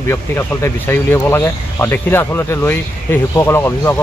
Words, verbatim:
ব্যক্তিক আচলতে বিচাৰি উলিয়াব লাগে আৰু দেখিলে আচলতে লৈ সেই শিশুসকলক অভিভাৱক